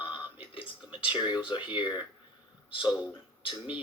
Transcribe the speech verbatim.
Um, it, it's the materials are here. So to me,